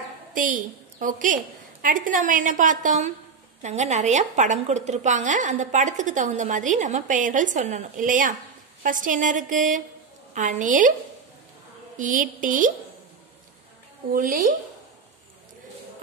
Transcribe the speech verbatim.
கத்தி. ஓகே, அடுத்து நம்ம என்ன பார்த்தோம்? நாங்க நிறைய படம் கொடுத்துருப்பாங்க, அந்த படத்துக்கு தகுந்த மாதிரி நம்ம பெயர்கள் சொல்லணும் இல்லையா? ஃபர்ஸ்ட் என்ன இருக்கு? அணில், ஈட்டி, உளி,